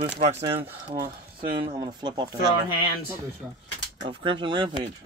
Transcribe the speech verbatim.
Booster box in. I'm gonna, soon I'm gonna flip off the Throwing hands. Of Crimson Rampage.